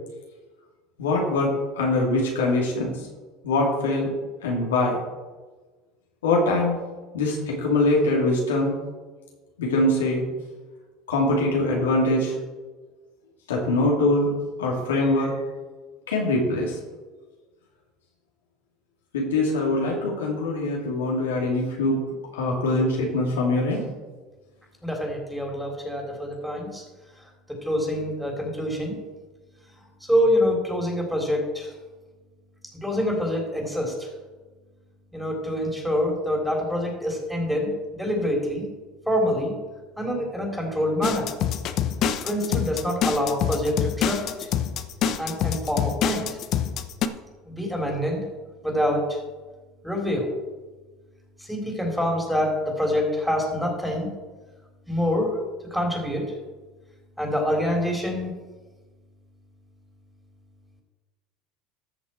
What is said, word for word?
What worked under which conditions? What failed and why? Over time, this accumulated wisdom becomes a competitive advantage that no tool or framework can replace. With this, I would like to conclude here. Do you want to add any few uh, closing statements from your end? Definitely, I would love to add the further points. The closing uh, conclusion. So, you know, closing a project, closing a project exists, you know, to ensure that that project is ended deliberately, formally, and in a in a controlled manner. Princeton does not allow a project to drift and inform end, be amended without review. C P confirms that the project has nothing more to contribute, and the organization